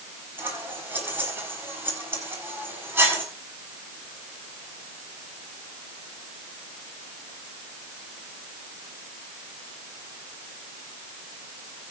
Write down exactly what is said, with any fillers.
(no speech)